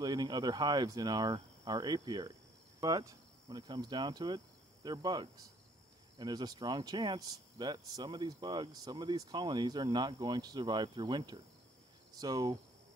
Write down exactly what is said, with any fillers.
populating other hives in our, our apiary. But when it comes down to it, they're bugs. And there's a strong chance that some of these bugs, some of these colonies are not going to survive through winter. So